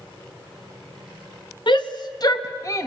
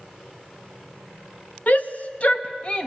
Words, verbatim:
Mister